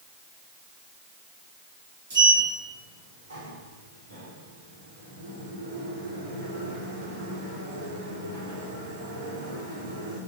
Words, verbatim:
(no speech)